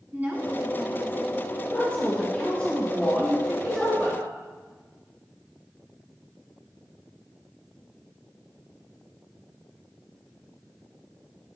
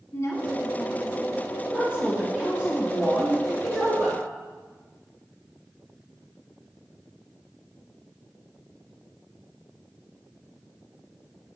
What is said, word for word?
No. Cancel the cancelled one. It's over.